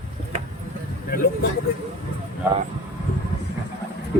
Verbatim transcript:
Ha?